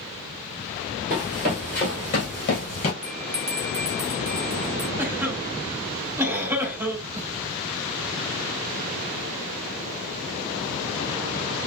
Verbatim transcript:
(no speech)